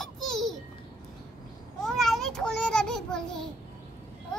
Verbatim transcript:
थोड़े रबी बोले